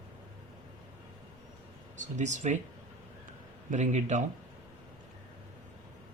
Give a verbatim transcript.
So this way, bring it down.